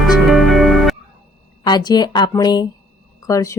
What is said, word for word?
છે. આજે આપણે કરશું